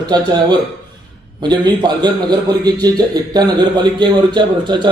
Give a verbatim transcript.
भ्रष्टाचारावर म्हणजे मी पालघर नगरपालिकेच्या एकट्या नगरपालिकेवरच्या भ्रष्टाचार